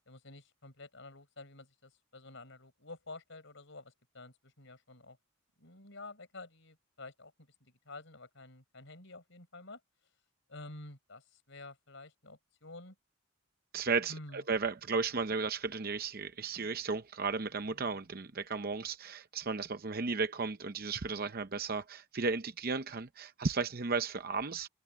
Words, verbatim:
Der muss ja nicht komplett analog sein, wie man sich das bei so 'ner Analoguhr vorstellt oder so, aber es gibt da inzwischen ja schon auch, hm, ja, Wecker, die vielleicht auch 'n bisschen digital sind, aber kein kein Handy auf jeden Fall mal. Ähm, das wäre vielleicht 'ne Option. Das wäre jetzt Hm. wäre wäre, glaube ich, schon mal 'n sehr guter Schritt in die richtige richtige Richtung, grade mit der Mutter und dem Wecker morgens, dass man dass man vom Handy wegkommt und diese Schritte, sage ich mal, besser wieder integrieren kann. Hast du vielleicht 'n Hinweis für abends?